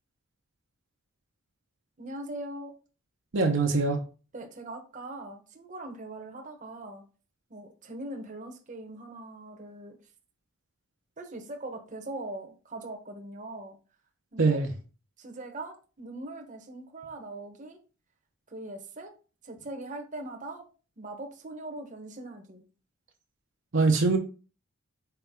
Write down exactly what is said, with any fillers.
안녕하세요. 네, 안녕하세요. 네, 제가 아까 친구랑 대화를 하다가 어, 재밌는 밸런스 게임 하나를 할 수 있을 것 같아서 가져왔거든요. 근데 네, 주제가 눈물 대신 콜라 나오기 vs 재채기 할 때마다 마법 소녀로 변신하기. 아, 질문